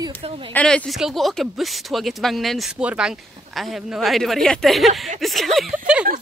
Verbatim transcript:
You're filming. Anyways, vi ska gå och åka busståget, vagnen, spårvagn. I have no idea vad det heter. Vi ska